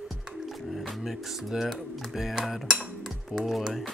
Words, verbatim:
And mix that bad boy